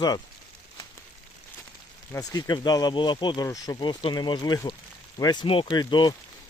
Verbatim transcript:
Наскільки вдала була подорож, що просто неможливо. Весь мокрий до